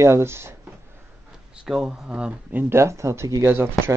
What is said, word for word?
Yeah, let's let's go um, in depth. I'll take you guys off the track.